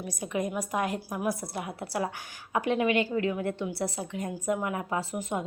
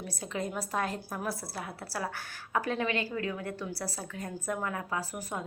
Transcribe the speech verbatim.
तुम्ही सगळे मस्त आहेत ना, मस्तच राहा. तर चला आपल्या नवीन एक व्हिडिओमध्ये तुमचं सगळ्यांचं मनापासून स्वागत.